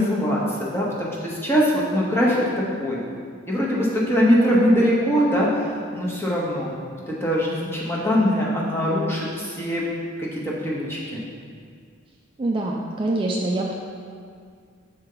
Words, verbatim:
развиваться, да, потому что сейчас вот мой график такой. И вроде бы сто километров недалеко, да, но все равно. Вот эта жизнь чемоданная, она рушит все какие-то привычки. Да, конечно, я